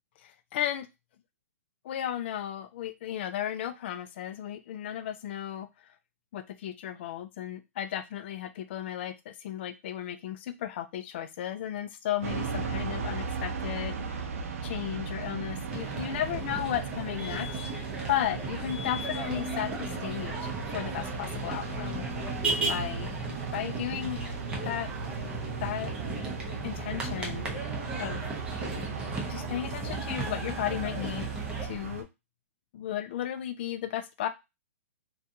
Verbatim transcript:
And we all know we you know, there are no promises. We none of us know what the future holds, and I definitely had people in my life that seemed like they were making super healthy choices, and then still maybe some kind of unexpected change or illness. You, you never know what's coming next, but you can definitely set the stage for the best possible outcome by by doing that that intention of just paying attention to what your body might need to lit- literally be the best